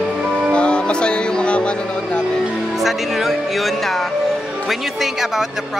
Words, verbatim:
uh, masaya yung mga manonood natin. Isa din yun na uh, when you think about the